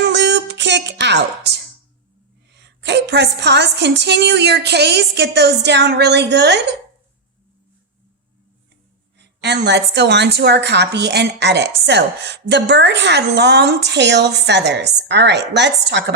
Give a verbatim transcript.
loop, kick out. Okay, press pause, continue your K's, get those down really good. And let's go on to our copy and edit. So the bird had long tail feathers. All right, let's talk about